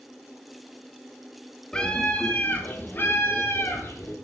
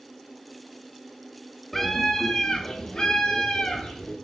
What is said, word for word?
(no speech)